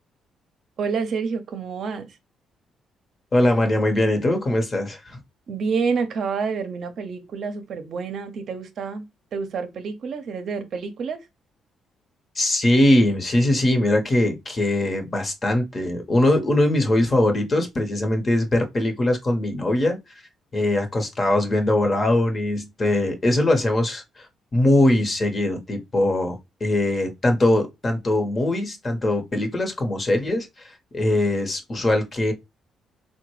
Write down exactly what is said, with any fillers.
Hola Sergio, ¿cómo vas? Hola María, muy bien. ¿Y tú? ¿Cómo estás? Bien, acaba de verme una película súper buena. ¿A ti te gusta, te gusta ver películas? ¿Eres de ver películas? Sí, sí, sí, sí, mira que, que bastante. Uno, uno de mis hobbies favoritos precisamente es ver películas con mi novia, eh, acostados viendo brownies. te- eso lo hacemos muy seguido, tipo, eh, tanto, tanto movies, tanto películas como series. Es usual que